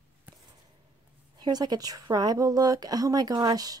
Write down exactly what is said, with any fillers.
Here's like a tribal look. Oh my gosh.